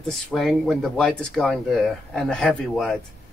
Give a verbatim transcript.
The swing when the weight is going there and a heavy weight.